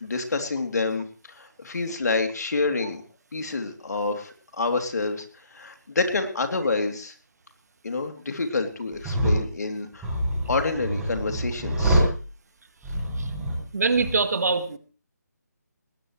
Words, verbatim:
Discussing them feels like sharing pieces of ourselves that can otherwise, you know, difficult to explain in ordinary conversations. When we talk about